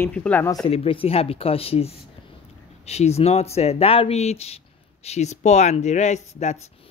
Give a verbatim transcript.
People are not celebrating her because she's she's not uh, that rich, she's poor and the rest, that